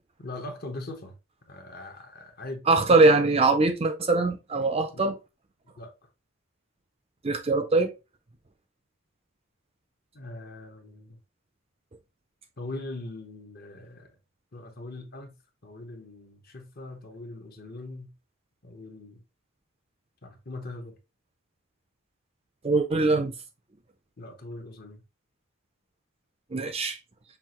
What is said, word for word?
لا، الأكتر دي صفة. آه، عيب. اخطر يعني عبيط مثلا او اهطل؟ لا. دي اختيارات طيب. آه، طويل ال طويل الأنف، طويل الشفة، طويل الأذنين، طويل مش عارف هما تلاتة. طويل الانف. لا، طويل الأذنين. ماشي.